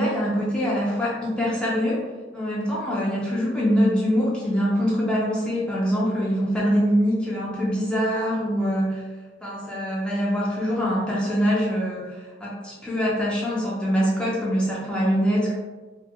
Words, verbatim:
Ouais, il y a un côté à la fois hyper sérieux, mais en même temps, heu, il y a toujours une note d'humour qui vient contrebalancer. Par exemple, ils vont faire des mimiques, heu, un peu bizarres ou, heu, enfin, ça va y avoir toujours un personnage, heu, un petit peu attachant, une sorte de mascotte comme le serpent à lunettes.